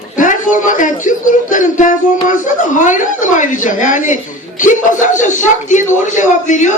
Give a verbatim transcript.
Performans, yani tüm grupların performansına da hayranım ayrıca. Yani kim basarsa şak diye doğru cevap veriyor.